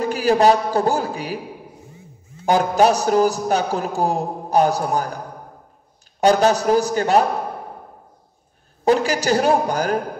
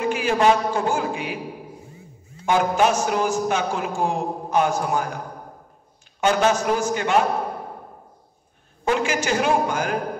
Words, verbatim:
की ये बात कबूल की और दस रोज तक उनको आजमाया। और दस रोज के बाद उनके चेहरों पर